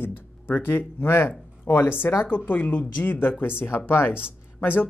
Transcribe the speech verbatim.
Porque, não é? Olha, será que eu estou iludida com esse rapaz? Mas eu